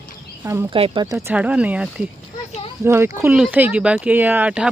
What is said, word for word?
આમ કાંઈ પતા છાડવા નહીં આથી જો હવે ખુલ્લું થઈ ગયું. બાકી અહીંયા